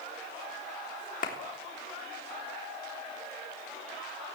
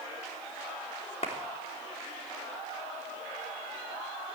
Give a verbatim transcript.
(no speech)